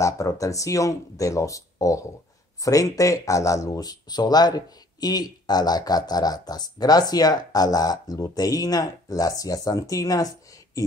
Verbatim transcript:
la protección de los ojos frente a la luz solar y a las cataratas, gracias a la luteína, las zeaxantinas